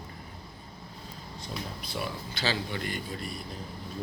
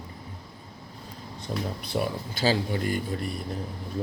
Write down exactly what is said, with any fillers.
สำหรับสอนของท่านพอดีพอดีนะ